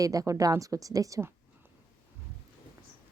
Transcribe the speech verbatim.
এই দেখো ডান্স করছে, দেখছো?